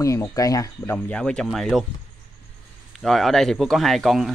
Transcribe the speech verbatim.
ngàn một cây ha, đồng giá với trong này luôn. Rồi ở đây thì Phước có hai con